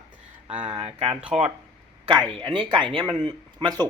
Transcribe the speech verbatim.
อ่าการทอดไก่อันนี้ไก่เนี่ยมันมันสุก